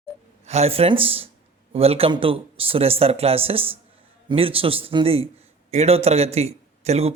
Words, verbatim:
Hi friends, welcome to Suresh sir classes. మీరు చూస్తుంది ఏడవ తరగతి తెలుగు